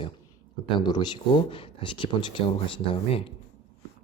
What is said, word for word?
딱 누르시고 다시 기본 측정으로 가신 다음에